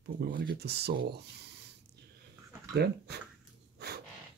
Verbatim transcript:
but we want to get the sole. Then